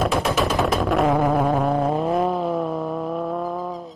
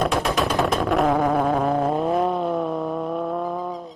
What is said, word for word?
(no speech)